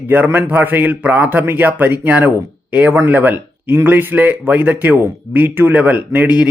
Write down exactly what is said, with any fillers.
German ഭാഷയിൽ പ്രാഥമിക പരിജ്ഞാനവും A one level, ഇംഗ്ലീഷിലെ വൈദഗ്ധ്യവും ബി ടു ലെവൽ നേടിയിരിക്കുന്നു.